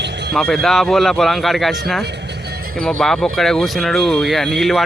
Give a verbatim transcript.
మా పెద్ద బాబు వాళ్ళ పొలం కాడికి వచ్చిన మా బాబు ఒక్కడే కూర్చున్నాడు. ఇక నీళ్ళు